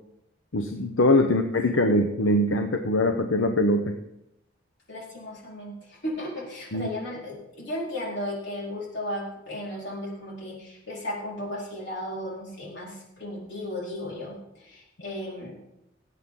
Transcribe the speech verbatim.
pues toda Latinoamérica le, le encanta jugar a patear la pelota. Lastimosamente. O sea, yo no, yo entiendo que el gusto va en los hombres como que le saca un poco así el lado, no sé, más primitivo, digo yo. Em,